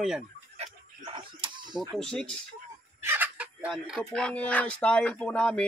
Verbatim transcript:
Yan. two two six. Yan. Ito po ang uh, style po namin.